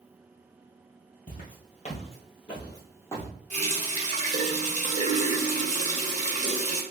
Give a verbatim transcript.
(no speech)